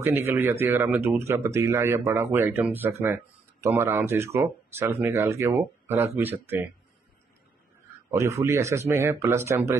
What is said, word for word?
के निकल भी जाती है। अगर आपने दूध का पतीला या बड़ा कोई आइटम रखना है तो हम आराम से इसको सेल्फ निकाल के वो रख भी सकते हैं। और ये फुली एसएस में है, प्लस टेम्परेचर